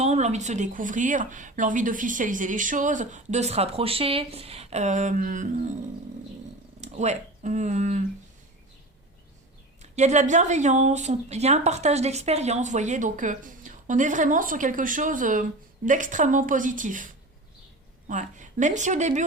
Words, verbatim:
l'envie de se découvrir, l'envie d'officialiser les choses, de se rapprocher. Euh, ouais. Hum. Il y a de la bienveillance, on, il y a un partage d'expérience, vous voyez, donc euh, on est vraiment sur quelque chose euh, d'extrêmement positif. Ouais. Même si au début,